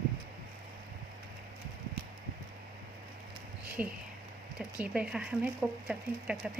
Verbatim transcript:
โอเคจัดกรีดเลยค่ะทำให้ครบจัดให้กระจัดให้